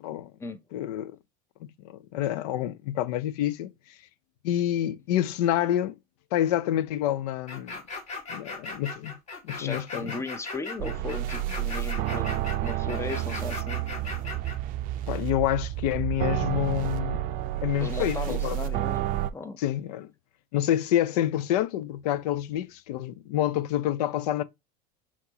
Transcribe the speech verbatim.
hum. que pronto, era algo um bocado mais difícil, e, e o cenário está exatamente igual na, na, no filme. Já foi um green screen ou foi tipo uma floresta ou só assim? E eu acho que é mesmo é mesmo feito. Oh. Sim, não sei se é cem por cento, porque há aqueles mixes que eles montam, por exemplo, ele está a passar na